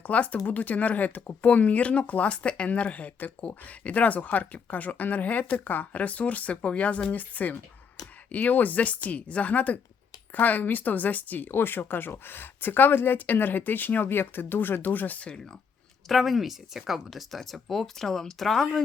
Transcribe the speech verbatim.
класти будуть енергетику, помірно класти енергетику. Відразу Харків кажу, енергетика, ресурси пов'язані з цим. І ось застій, загнати місто в застій. Ось що кажу. Цікавлять енергетичні об'єкти дуже-дуже сильно. Травень місяць. Яка буде ситуація по обстрілам? Травень.